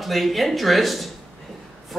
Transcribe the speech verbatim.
The interest